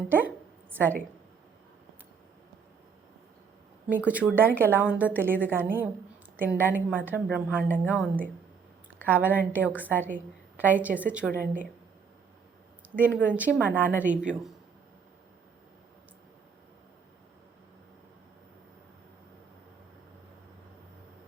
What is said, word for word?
అంటే సరే. మీకు చూడ్డానికి ఎలా ఉందో తెలియదు కానీ తినడానికి మాత్రం బ్రహ్మాండంగా ఉంది. కావాలంటే ఒకసారి ట్రై చేసి చూడండి. దీని గురించి మా నాన్న రివ్యూ.